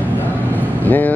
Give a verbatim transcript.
Now